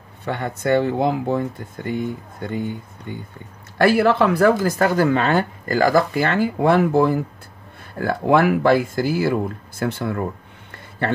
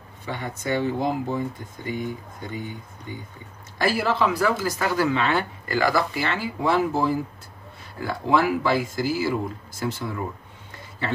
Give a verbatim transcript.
فهتساوي واحد فاصلة ثلاثة ثلاثة ثلاثة ثلاثة. اي رقم زوج نستخدم معاه الادق يعني واحد لا واحد باي ثلاثة رول، سيمبسون رول.